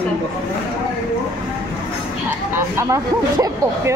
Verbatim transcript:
আমার হচ্ছে